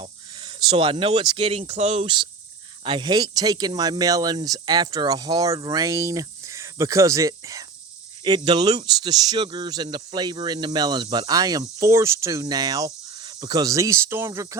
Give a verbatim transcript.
So I know it's getting close. I hate taking my melons after a hard rain because it it dilutes the sugars and the flavor in the melons. But I am forced to now because these storms are coming.